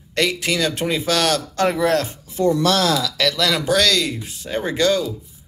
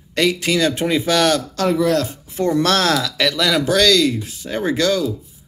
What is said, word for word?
eighteen of twenty-five autograph for my Atlanta Braves. There we go.